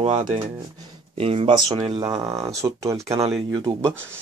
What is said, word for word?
trovate in basso nella, sotto il canale di YouTube,